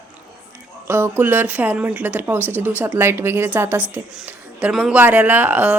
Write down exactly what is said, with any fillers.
cooler fan म्हटलं तर पावसाच्या दिवसात लाईट वगैरे जात असते, तर मग वाऱ्याला